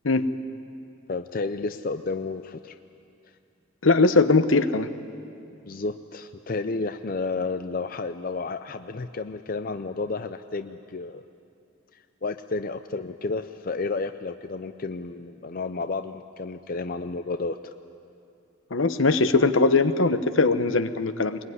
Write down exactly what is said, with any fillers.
مم. فبالتالي لسه قدامه فترة. لا لسه قدامه كتير كمان. بالظبط، بالتالي احنا لو ح... لو ح- حبينا نكمل كلام عن الموضوع ده هنحتاج وقت تاني اكتر من كده، فايه رأيك لو كده ممكن نبقى نقعد مع بعض ونكمل كلام عن الموضوع دوت؟ خلاص ماشي، شوف انت فاضي امتى ونتفق وننزل نكمل كلامنا.